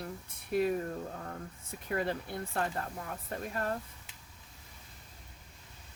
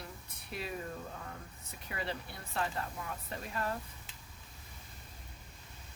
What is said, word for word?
to um, secure them inside that moss that we have.